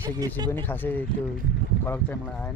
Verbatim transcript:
केसी पनि खासै त्यो फरक चाहिँ मलाई आएन।